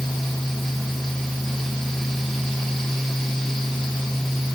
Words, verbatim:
(no speech)